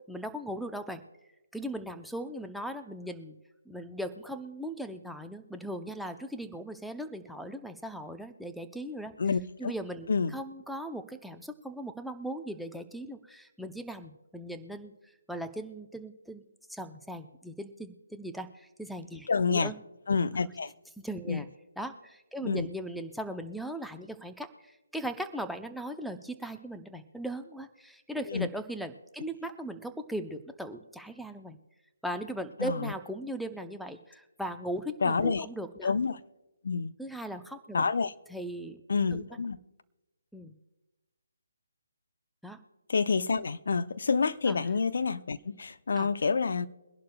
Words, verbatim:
Mình đâu có ngủ được đâu bạn. Kiểu như, mình nằm xuống như mình nói đó, mình nhìn mình giờ cũng không muốn chơi điện thoại nữa. Bình thường nha là trước khi đi ngủ mình sẽ lướt điện thoại, lướt mạng xã hội đó để giải trí đồ đó, Mình nhưng bây hiểu, giờ mình ừm. không có một cái cảm xúc, không có một cái mong muốn gì để giải trí luôn. Mình chỉ nằm, mình nhìn lên, gọi là, trên trên trên sàn sàn gì, trên trên trên gì ta? Trên sàn nhà Trần nhà, ờ, ừm, ô kê. trên trần Ừm. nhà. Đó, cái mình nhìn Ừm. vậy mình nhìn xong rồi mình nhớ lại những cái khoảnh khắc, cái khoảnh khắc mà bạn đó nói cái lời chia tay với mình đó bạn, nó đớn quá. Cái đôi khi là Ừm. đôi khi là cái nước mắt đó mình không có kìm được, nó tự chảy ra luôn bạn. Và nói chung là đêm Ờ. nào cũng như đêm nào như vậy, và ngủ thứ nhất là Rõ ngủ ràng, không được nè, đúng rồi, ừm, thứ hai là khóc nữa, rõ ràng. thì Ừm, sưng mắt. đúng rồi. Ừm. Đó. Thì thì sao bạn? Ờ, sưng mắt thì Ờ. bạn như thế nào? Bạn, Ờ. ờ, kiểu là